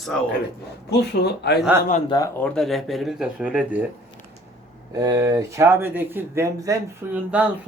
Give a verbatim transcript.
Sağ olun. Evet. Bu su aynı ha. zamanda orada rehberimiz de söyledi. Ee, Kabe'deki zemzem suyundan